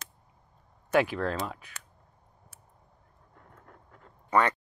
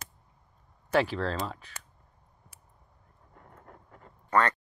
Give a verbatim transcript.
Thank you very much.